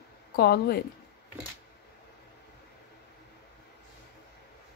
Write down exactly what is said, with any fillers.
colo ele.